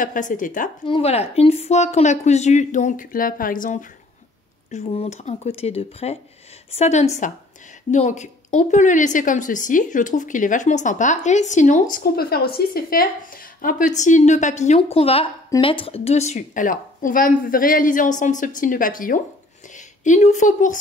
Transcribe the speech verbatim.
après cette étape. Donc voilà, une fois qu'on a cousu, donc là par exemple, je vous montre un côté de près, ça donne ça. Donc on peut le laisser comme ceci, je trouve qu'il est vachement sympa. Et sinon, ce qu'on peut faire aussi, c'est faire un petit nœud papillon qu'on va mettre dessus. Alors, on va réaliser ensemble ce petit nœud papillon. Il nous faut pour